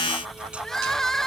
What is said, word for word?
(no speech)